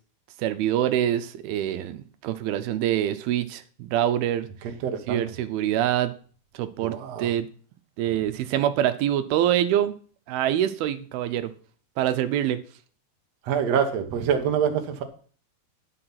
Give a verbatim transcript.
servidores, eh, configuración de switch, router, Qué interesante. ciberseguridad, Wow. soporte de sistema operativo, todo ello, ahí estoy, caballero, para servirle. Ah, gracias. Pues si alguna vez me hace falta.